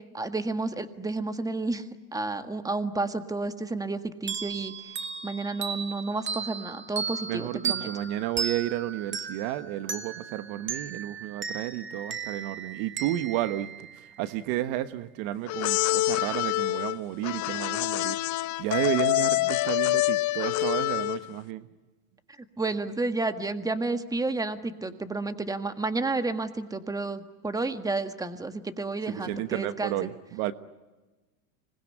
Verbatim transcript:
ah, dejemos, el- dejemos en el, a, un, a un paso todo este escenario ficticio y mañana no, no, no vas a pasar nada, todo positivo, te Mejor dicho, prometo. mañana voy a ir a la universidad, el bus va a pasar por mí, el bus me va a traer y todo va a estar en orden. Y tú igual, ¿oíste? Así que deja de sugestionarme con cosas raras de que me voy a morir y que nos vamos a morir. Ya deberías dejar de estar viendo TikTok a esta hora de la noche, más bien. Bueno, entonces ya, ya, ya me despido, ya no TikTok, te prometo, ya ma- mañana veré más TikTok, pero por hoy ya descanso, así que te voy Suficiente dejando, que internet por hoy. descanses. Vale.